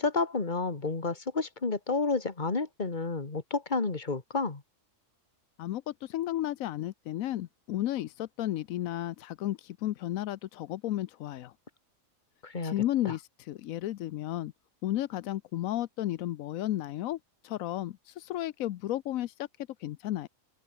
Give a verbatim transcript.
쓰다 보면 뭔가 쓰고 싶은 게 떠오르지 않을 때는 어떻게 하는 게 좋을까? 아무것도 생각나지 않을 때는 오늘 있었던 일이나 작은 기분 변화라도 적어보면 좋아요. 질문 그래야겠다. 리스트, 예를 들면, 오늘 가장 고마웠던 일은 뭐였나요? 처럼 스스로에게 물어보며 시작해도 괜찮아요.